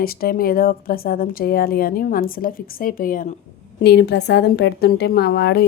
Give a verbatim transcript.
Next time ఏదో ఒక ప్రసాదం చేయాలి అని మనసులో ఫిక్స్ అయిపోయాను. నేను ప్రసాదం పెడుతుంటే మా వాడు